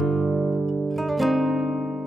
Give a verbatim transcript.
(no speech)